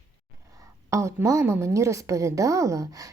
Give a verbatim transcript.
А от мама мені розповідала,